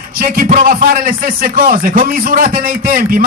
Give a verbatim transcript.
C'è chi prova a fare le stesse cose, commisurate nei tempi, ma